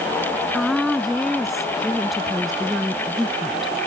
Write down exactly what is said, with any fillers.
Ah, yes, re-interposed the young Vicomte.